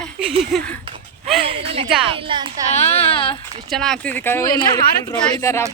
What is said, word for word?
ನಿಜ ಇಷ್ಟ ಆಗ್ತಿದೆ.